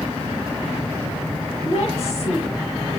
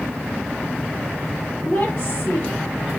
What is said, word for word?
Let's see.